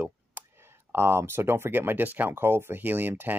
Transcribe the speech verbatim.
Um, so don't forget my discount code for Helium ten.